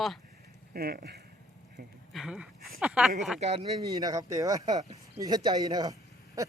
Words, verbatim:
ประสบการณ์ไม่มีนะครับแต่ว่ามีแค่ใจนะครับ